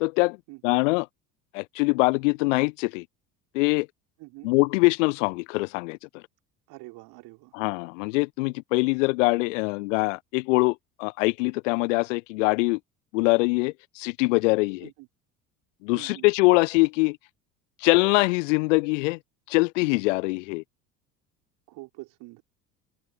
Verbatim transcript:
तर त्या गाणं ॲक्चुअली बालगीत नाहीच आहे ते. ते हं, हं. मोटिव्हेशनल सॉन्ग आहे खरं सांगायचं तर. अरे वाह! अरे वाह! हां, म्हणजे तुम्ही ती पहिली जर गाडी अ, गा एक ओळ अ, ऐकली तर त्यामध्ये असं आहे की गाडी बुला रही है, सिटी बजा रही हं, है. हं. हं, दुसरी हं. त्याची ओळ अशी आहे की चलना ही जिंदगी है, चलती ही जा रही है. खूपच सुंदर.